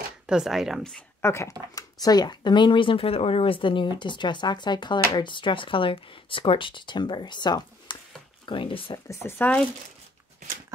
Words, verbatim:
those items. Okay, so yeah, the main reason for the order was the new Distress Oxide color, or Distress color, Scorched Timber. So I'm going to set this aside.